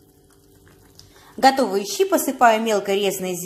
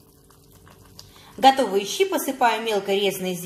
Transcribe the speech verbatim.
Готовые щи посыпаю мелко резаной зеленью.